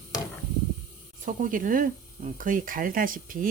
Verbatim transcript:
소고기를 거의 갈다시피